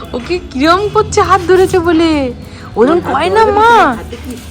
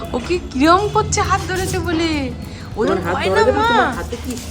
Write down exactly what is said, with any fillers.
ওকে কিরম করছে হাত ধরেছে বলে, ওরকম কয় না মা,